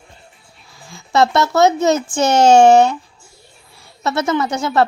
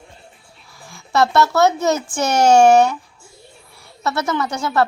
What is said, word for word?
Papa ক'ত গৈছে? Papa তো মাতাচোন।